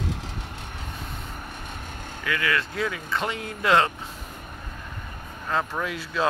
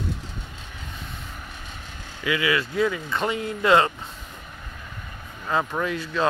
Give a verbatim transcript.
It is getting cleaned up. I praise God.